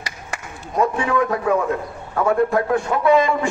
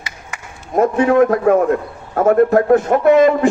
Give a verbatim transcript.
মত বিনিময় থাকবে, আমাদের আমাদের থাকবে সকল